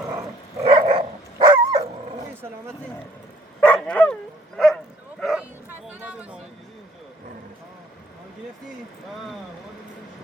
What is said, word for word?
سلامتی گرفتی؟